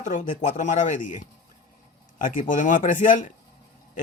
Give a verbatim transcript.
de cuatro Maravedíes. Aquí podemos apreciar